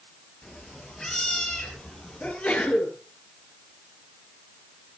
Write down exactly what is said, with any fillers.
(no speech)